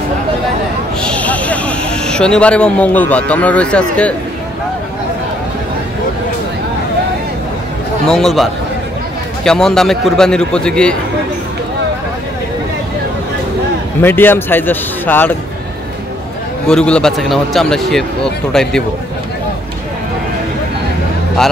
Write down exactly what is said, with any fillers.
শনিবার এবং মঙ্গলবার। তো আমরা রয়েছে আজকে মঙ্গলবার। কেমন দামে কুরবানির উপযোগী মিডিয়াম সাইজের ষাঁড় গরুগুলো বেচা কেনা হচ্ছে আমরা সে তথ্যটাই দেব।